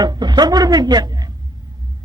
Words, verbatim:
Sabır bekle.